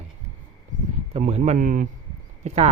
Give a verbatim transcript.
แต่เหมือนมันไม่กล้า